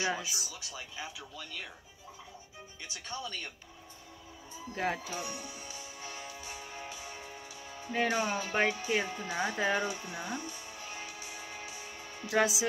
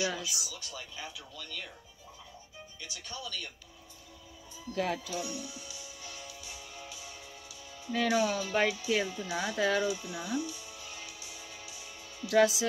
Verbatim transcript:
dishwasher looks like after one year. It's a colony of... God told me. నేను బయటికి వెళ్తున్నా, తయారవుతున్నా. Dress